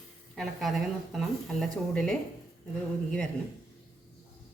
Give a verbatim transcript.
ഇളക്കാതെ നിർത്തണം. നല്ല ചൂടിൽ ഇത് ഉരുകി വരണം.